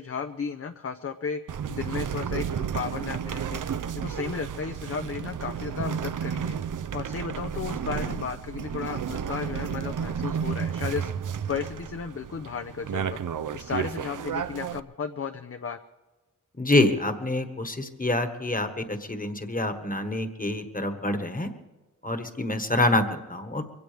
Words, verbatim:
सुझाव दिए ना, खासतौर पे दिन में थोड़ा-सा एक पावर नैप लेना, तो सही में लगता है ये सुझाव मेरी ना काफ़ी ज़्यादा मदद करेंगे। और सही बताऊँ तो उस बारे में बात करके भी थोड़ा हल्का जो है मतलब महसूस हो रहा है। शायद इस परिस्थिति से मैं बिल्कुल बाहर निकल जाऊँगा। Mannequin इस rollers, सारे beautiful. सुझाव देने के लिए आपका बहुत-बहुत धन्यवाद। जी, आपने कोशिश किया कि आप एक अच्छी दिनचर्या अपनाने की तरफ बढ़ रहे हैं और इसकी मैं सराहना करता हूँ और